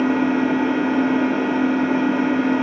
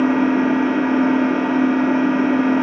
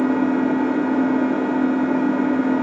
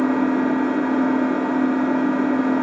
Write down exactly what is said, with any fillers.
(no speech)